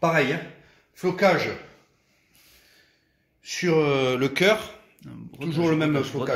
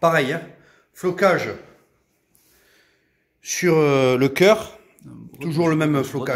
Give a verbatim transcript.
Pareil, hein, flocage sur euh, le cœur, toujours le même flocage.